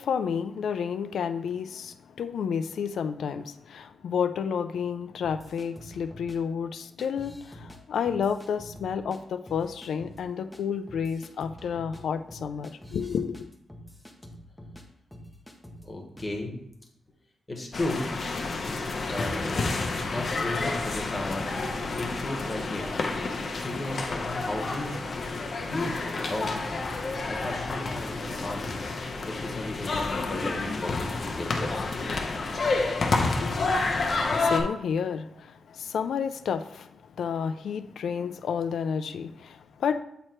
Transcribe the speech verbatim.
For me, the rain can be s- too messy sometimes. Waterlogging, traffic, slippery roads. Still, I love the smell of the first rain and the cool breeze after a hot summer. Okay, it's true. And once we come to the summer, it feels like it. Speaking of summer houses, oh, I have something fun, especially when the lightning bolts get lost. Same here. Summer is tough. The heat drains all the energy. But